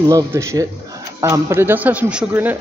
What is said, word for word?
Love this shit. Um, but it does have some sugar in it.